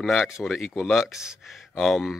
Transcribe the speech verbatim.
Equinox or the Equilux. Um,